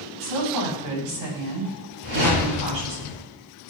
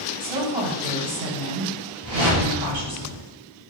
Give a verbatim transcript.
So far, good, said Anne, nodding cautiously.